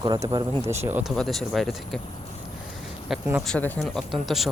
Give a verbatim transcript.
করাতে পারবেন দেশে অথবা দেশের বাইরে থেকে। একটা নকশা দেখেন, অত্যন্ত